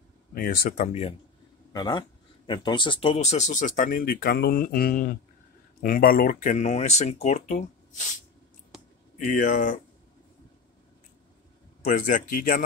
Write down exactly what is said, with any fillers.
Y ese también, ¿verdad? Entonces todos esos están indicando un, un, un valor que no es en corto. Y uh, pues de aquí ya